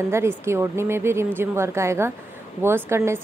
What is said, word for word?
अंदर इसकी ओढ़नी में भी रिमझिम वर्क आएगा। वॉश करने से